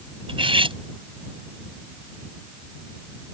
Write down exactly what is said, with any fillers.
(no speech)